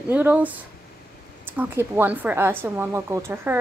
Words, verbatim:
noodles. I'll keep one for us and one will go to her.